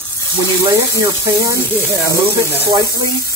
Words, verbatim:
When you lay it in your pan, yeah, move it slightly